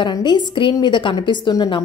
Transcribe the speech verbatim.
రండి స్క్రీన్ మీద కనిపిస్తున్న